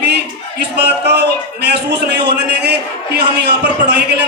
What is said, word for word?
इस बात का महसूस नहीं होने देंगे कि हम यहाँ पर पढ़ाई के लिए